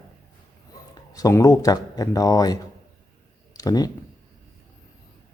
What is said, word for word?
ส่งรูปจาก Android ตัวนี้